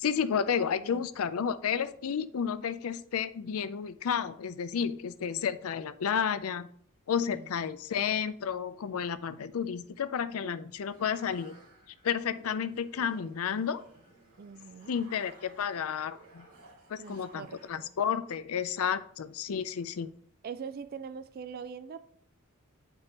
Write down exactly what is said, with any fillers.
Sí, sí, como te digo, hay que buscar los hoteles y un hotel que esté bien ubicado, es decir, que esté cerca de la playa o cerca del centro, como en la parte turística, para que en la noche uno pueda salir perfectamente caminando Ujú. sin tener que pagar, pues, como tanto Transporte. transporte. Exacto, sí, sí, sí. Eso sí tenemos que irlo viendo